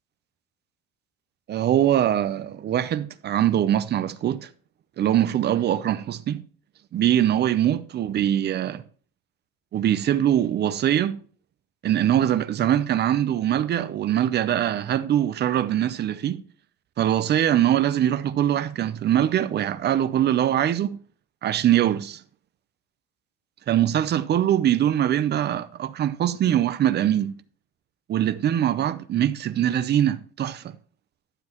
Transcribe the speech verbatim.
هو واحد عنده مصنع بسكوت، اللي هو المفروض أبوه أكرم حسني، بيه إن هو يموت وبي... وبيسيب له وصية إن إن هو زم- زمان كان عنده ملجأ، والملجأ ده هده وشرد الناس اللي فيه. فالوصية إن هو لازم يروح لكل واحد كان في الملجأ ويحقق له كل اللي هو عايزه عشان يورث. فالمسلسل كله بيدور ما بين بقى أكرم حسني وأحمد أمين، والاتنين مع بعض ميكس ابن لذينة تحفة.